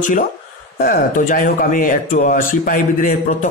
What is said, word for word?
ছিল। হ্যাঁ, তো যাই হোক আমি একটু সিপাহী বিদ্রোহের প্রত্যক্ষ